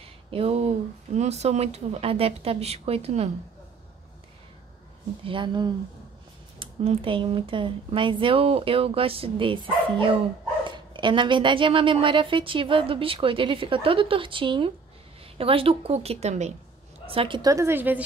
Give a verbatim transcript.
Eu não sou muito adepta a biscoito, não. Já não, não tenho muita... Mas eu, eu gosto desse, assim, eu... É, na verdade, é uma memória afetiva do biscoito. Ele fica todo tortinho. Eu gosto do cookie também. Só que todas as vezes